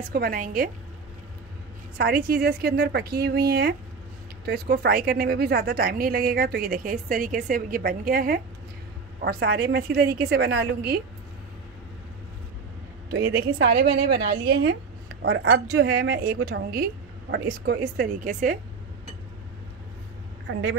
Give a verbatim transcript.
इसको बनाएंगे। सारी चीज़ें इसके अंदर पकी हुई हैं तो इसको फ्राई करने में भी ज़्यादा टाइम नहीं लगेगा। तो ये देखिए इस तरीके से ये बन गया है और सारे मैं इसी तरीके से बना लूँगी। तो ये देखिए सारे मैंने बना लिए हैं और अब जो है मैं एक उठाऊँगी और इसको इस तरीके से अंडे में